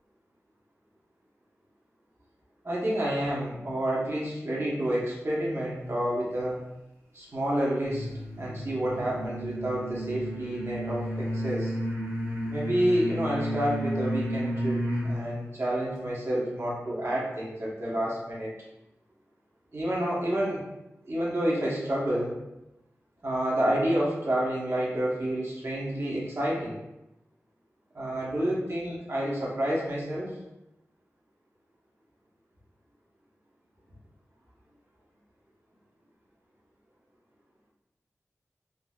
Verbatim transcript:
I think I am, or at least ready to experiment uh, with a smaller list and see what happens without the safety net of excess. Maybe, you know, I'll start with a weekend trip and challenge myself not to add things at the last minute. Even though, even even though if I struggle, uh, the idea of traveling lighter feels strangely exciting. Uh, do you think I'll surprise myself?